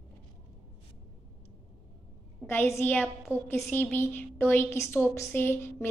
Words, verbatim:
guys ये आपको किसी भी टॉय की शॉप से मिल